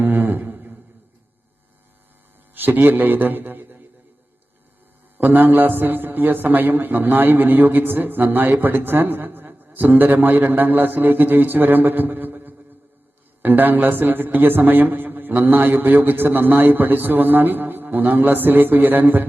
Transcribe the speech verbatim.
ശരിയല്ലേ ഇത്? ഒന്നാം ക്ലാസ്സിൽ കിട്ടിയ സമയം നന്നായി വിനിയോഗിച്ച് നന്നായി പഠിച്ചാൽ സുന്ദരമായി രണ്ടാം ക്ലാസ്സിലേക്ക് ജയിച്ചു വരാൻ പറ്റും. രണ്ടാം ക്ലാസ്സിൽ കിട്ടിയ സമയം നന്നായി ഉപയോഗിച്ച് നന്നായി പഠിച്ചു വന്നാൽ മൂന്നാം ക്ലാസ്സിലേക്ക് ഉയരാൻ പറ്റും.